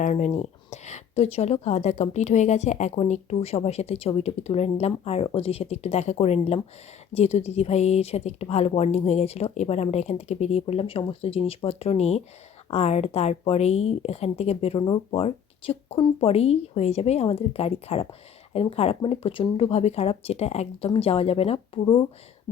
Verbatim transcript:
কারণে নিয়ে। তো চলো খাওয়া দাওয়া কমপ্লিট হয়ে গেছে, এখন একটু সবার সাথে ছবি টবি তুলে নিলাম আর ওদের সাথে একটু দেখা করে নিলাম, যেহেতু দিদিভাইয়ের সাথে একটু ভালো বন্ডিং হয়ে গেছিলো। এবার আমরা এখান থেকে বেরিয়ে পড়লাম সমস্ত জিনিসপত্র নিয়ে, আর তারপরেই এখান থেকে বেরোনোর পর কিছুক্ষণ পরেই হয়ে যাবে আমাদের গাড়ি খারাপ, একদম খারাপ মানে প্রচণ্ডভাবে খারাপ, যেটা একদম যাওয়া যাবে না। পুরো